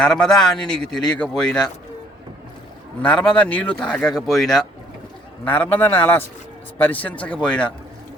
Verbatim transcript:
నర్మదా అని నీకు తెలియకపోయినా, నర్మద నీళ్లు తాగకపోయినా, నర్మదను అలా స్పర్శించకపోయినా